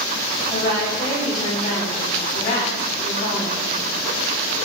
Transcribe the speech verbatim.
The right turn, you turn down. Left, you hold.